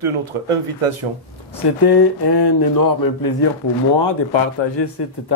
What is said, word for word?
de notre invitation. C'était un énorme plaisir pour moi de partager cette